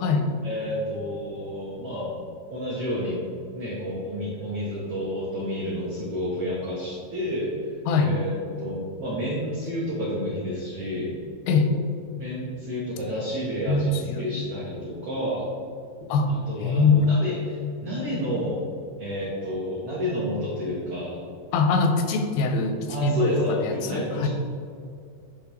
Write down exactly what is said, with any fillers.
はい。えっと、まあ、同じように、ね、こう、おみ、お水とオートミールの粒をふやかして、はい。えっと、まあ、めんつゆとかでもいいですし、え、めんつゆとかだしでめん味つゆ。付けしたりとか、ああ、とは、あの、へえ。鍋、鍋の、えっと、鍋の素というか、あ、あの、プチってやる、きちあ、そうです、火盛りとかそうです。はい、のやつ。はい。